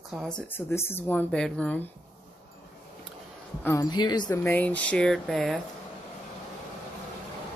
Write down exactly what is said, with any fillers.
closet. So this is one bedroom. Um, here is the main shared bath.